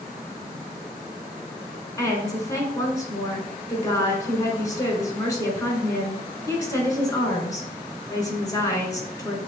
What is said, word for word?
And to thank once more the God who had bestowed this mercy upon him, he extended his arms, raising his eyes toward